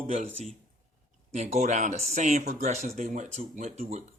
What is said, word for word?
ability and go down the same progressions they went to went through with